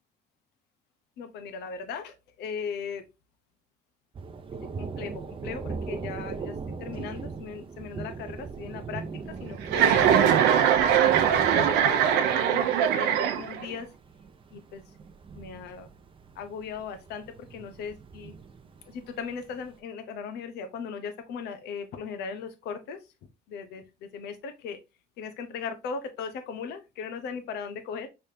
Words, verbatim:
No, pues mira, la verdad, eh, complejo, complejo, porque ya, ya estoy terminando, estoy terminando la carrera, estoy en la práctica, sino que unos días y pues me ha agobiado bastante porque no sé si, si tú también estás en, en la carrera de la universidad, cuando uno ya está como en la, eh, por lo general en los cortes de, de, de semestre, que tienes que entregar todo, que todo se acumula, que uno no sabe ni para dónde coger.